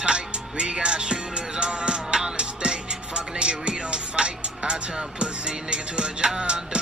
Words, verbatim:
tight. We got shooters all around the state. Fuck nigga, we don't fight. I turn pussy nigga to a John Doe.